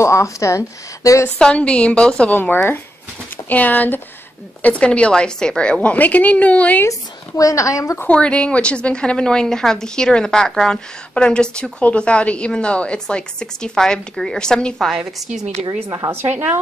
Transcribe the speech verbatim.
often. They're the Sunbeam, both of them were, and it's going to be a lifesaver. It won't make any noise when I am recording, which has been kind of annoying to have the heater in the background, but I'm just too cold without it, even though it's like sixty-five degrees or seventy-five, excuse me, degrees in the house right now.